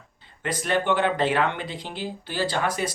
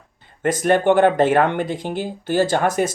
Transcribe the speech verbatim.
वे slab को अगर आप डायग्राम में देखेंगे तो यह जहाँ से